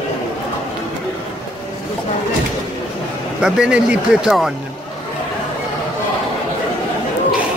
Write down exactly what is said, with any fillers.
Va bene lì Pluton.